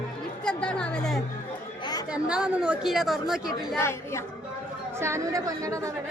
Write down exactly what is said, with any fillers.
എന്താണാവല്ലേ എന്താണെന്ന് നോക്കിയില്ല, തുറന്നു നോക്കിയിട്ടില്ല. ഷാനുവിന്റെ പൊന്നട